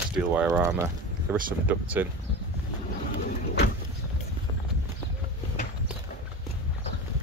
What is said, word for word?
steel wire armour. There is some ducting.